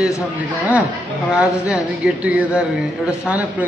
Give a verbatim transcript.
सम्झेको अब आज चाहिँ हामी गेट टुगेदर एउटा सानो